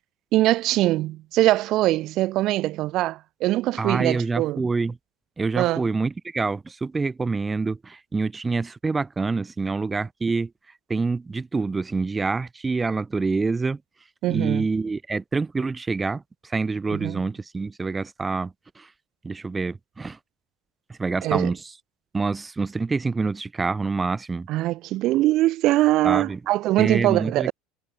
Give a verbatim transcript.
Inhotim. Você já foi? Você recomenda que eu vá? Eu nunca fui, Ah, né? eu já Tipo, fui. Eu já fui, ah, muito legal. Super recomendo. Inhotim é super bacana, assim, é um lugar que tem de tudo, assim, de arte à natureza. uhum, E é tranquilo de chegar, saindo de Belo uhum. Horizonte, assim, você vai gastar, deixa eu ver, você vai gastar Eu já- uns, umas, uns trinta e cinco minutos de carro no máximo, Ai, que delícia! sabe? Ai, tô muito É muito empolgada. legal.